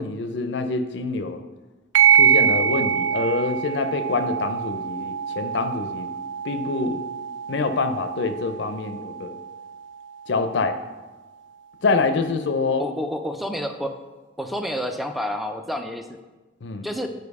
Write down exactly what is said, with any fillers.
题就是那些金流出现了问题，而现在被关的党主席、前党主席并不没有办法对这方面有个交代。再来就是说，我我我我说明了我我说明了我的想法了哈，我知道你的意思，嗯，就是